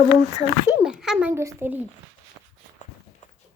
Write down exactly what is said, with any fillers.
Bunu tanıtayım mı? Hemen göstereyim.